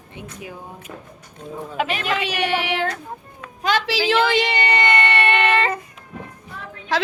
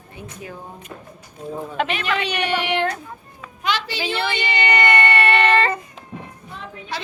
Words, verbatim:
Thank you. Happy New Year! Happy New Year!